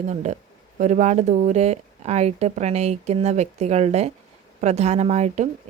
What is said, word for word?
ുന്നുണ്ട്. ഒരുപാട് ദൂരെ ആയിട്ട് പ്രണയിക്കുന്ന വ്യക്തികളുടെ പ്രധാനമായിട്ടും